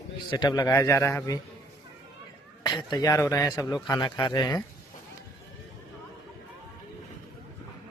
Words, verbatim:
Setup लगाया जा रहा है। अभी तैयार हो रहे हैं, सब लोग खाना खा रहे हैं।